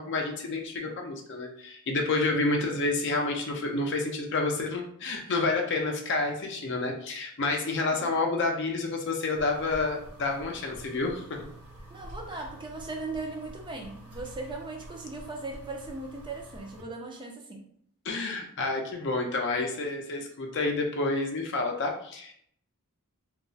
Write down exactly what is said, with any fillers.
como a gente se identifica com a música, né? E depois de ouvir muitas vezes, se realmente não, foi, não fez sentido pra você, não, não vale a pena ficar insistindo, né? Mas em relação ao álbum da Billie, se fosse você, eu dava, dava uma chance, viu? Não, vou dar, porque você vendeu ele muito bem. Você realmente conseguiu fazer ele parecer muito interessante. Vou dar uma chance sim. Ah, que bom. Então aí você escuta e depois me fala, tá?